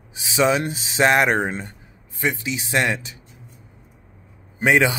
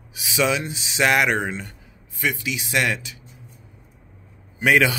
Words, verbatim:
Sun Saturn fifty cent made a